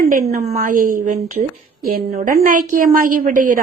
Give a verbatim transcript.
என்னும் மாயை வென்று என்னுடன் ஐக்கியமாகி விடுகிறான்.